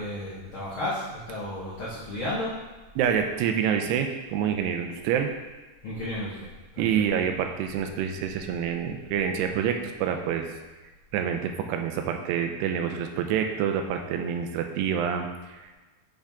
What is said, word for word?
Eh, ¿trabajás? ¿O estás estudiando? Ya, ya sí, finalicé como ingeniero industrial Ingeniero industrial. y Perfecto. ahí aparte hice una especialización en gerencia de proyectos para pues realmente enfocarme en esa parte del negocio de los proyectos, la parte administrativa,